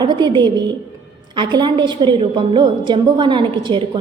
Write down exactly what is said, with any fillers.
పార్వతీదేవి అఖిలాండేశ్వరి రూపంలో జంబువనానికి చేరుకొని